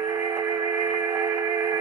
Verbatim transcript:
(no speech)